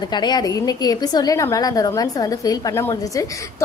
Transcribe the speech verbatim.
அது கிடையாது. இன்னைக்கு எபிசோட்லேயே நம்மளால அந்த ரொமான்ஸை வந்து ஃபீல் பண்ண முடிஞ்சிச்சு.